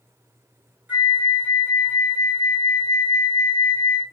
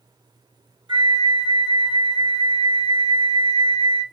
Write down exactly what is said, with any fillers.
(no speech)